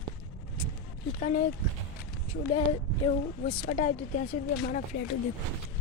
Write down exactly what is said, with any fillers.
ઈ કને એક ચૂડેલ એવું વસવાટ આવ્યું હતું ત્યાં સુધી અમારા ફ્લેટો દેખાય.